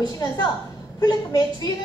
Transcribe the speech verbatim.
보시면서 플랫폼의 주인을